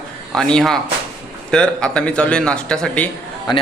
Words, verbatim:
आणि हां तर आता मी चाललो आहे नाश्त्यासाठी.